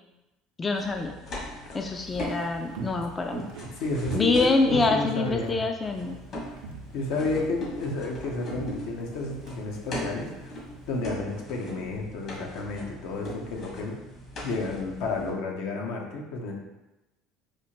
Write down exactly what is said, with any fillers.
Yo no sabía. Eso sí era nuevo para mí. Sí, viven y hacen investigación. Yo sabía que, que solamente en estas estaciones espaciales, donde hacen experimentos, exactamente todo eso, que es lo que llegan para lograr llegar a Marte, pues